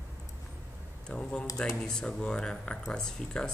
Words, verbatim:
Então, vamos dar início agora à classificação.